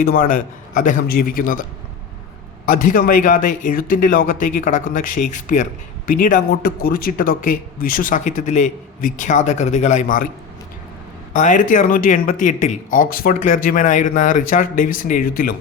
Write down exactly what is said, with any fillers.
ുമാണ് അദ്ദേഹം ജീവിക്കുന്നത്. അധികം വൈകാതെ എഴുത്തിൻ്റെ ലോകത്തേക്ക് കടക്കുന്ന ഷേക്സ്പിയർ പിന്നീട് അങ്ങോട്ട് കുറിച്ചിട്ടതൊക്കെ വിശ്വസാഹിത്യത്തിലെ വിഖ്യാത കൃതികളായി മാറി. ആയിരത്തി അറുന്നൂറ്റി എൺപത്തി എട്ടിൽ ഓക്സ്ഫോർഡ് ക്ലർജിമാനായിരുന്ന റിച്ചാർഡ് ഡേവിസിൻ്റെ എഴുത്തിലും